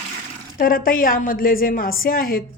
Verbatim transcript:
तर आता यामधले जे मासे आहेत